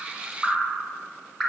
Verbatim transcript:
(no speech)